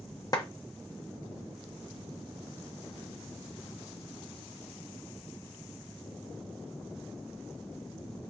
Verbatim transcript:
(no speech)